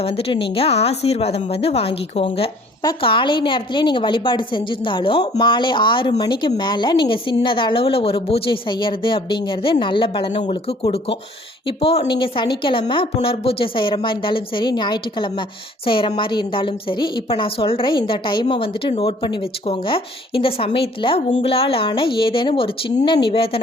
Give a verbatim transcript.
வந்துட்டு நீங்கள் ஆசீர்வாதம் வந்து வாங்கிக்கோங்க. இப்போ காலை நேரத்துலேயே நீங்கள் வழிபாடு செஞ்சுருந்தாலும் மாலை ஆறு மணிக்கு மேலே நீங்கள் சின்னத அளவில் ஒரு பூஜை செய்கிறது அப்படிங்கிறது நல்ல பலனை உங்களுக்கு கொடுக்கும். இப்போது நீங்கள் சனிக்கிழமை புனர்பூஜை செய்கிற மாதிரி இருந்தாலும் சரி, ஞாயிற்றுக்கிழமை செய்கிற மாதிரி இருந்தாலும் சரி, இப்போ நான் சொல்கிறேன் இந்த டைமை வந்துட்டு நோட் பண்ணி வச்சுக்கோங்க. இந்த சமயத்தில் உங்களால் ஆன ஏதேனும் ஒரு சின்ன நிவேதனம்